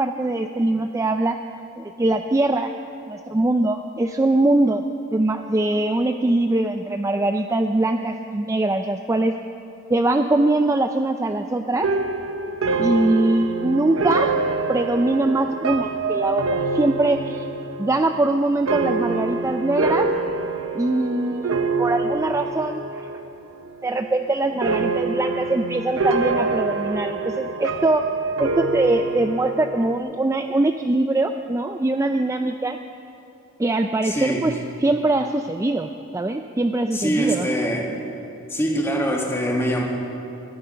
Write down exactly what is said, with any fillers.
parte de este libro te habla de que la Tierra, nuestro mundo, es un mundo de, de un equilibrio entre margaritas blancas y negras, las cuales se van comiendo las unas a las otras y nunca predomina más una que la otra. Siempre gana por un momento las margaritas negras y por alguna razón de repente las margaritas blancas empiezan también a predominar. Entonces esto, esto te, te muestra como un, una, un equilibrio, ¿no? Y una dinámica que al parecer sí. pues siempre ha sucedido, ¿sabes? Siempre ha sucedido. Sí, este, sí claro, este, me llamó,